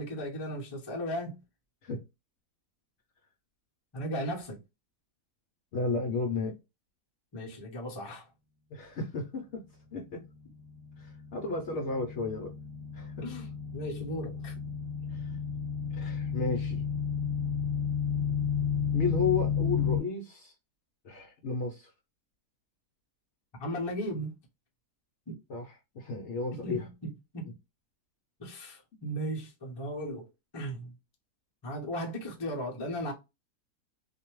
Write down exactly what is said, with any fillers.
كده اكيد انا مش هسأله يعني. راجع نفسك. لا لا، جاوب نهائي. ماشي، الإجابة صح. هتبقى أسئلة صعبة شوية بقى. ماشي، دورك. ماشي. مين هو أول رئيس لمصر؟ محمد نجيب. صح، إجابة صحيحة. ماشي، طب هقول له. وهديك اختيارات لأن أنا